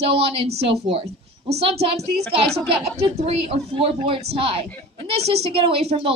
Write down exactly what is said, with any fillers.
so on and so forth. Well, sometimes these guys will get up to three or four boards high, and this is to get away from the